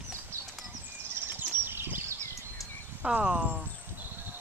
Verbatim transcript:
Oh.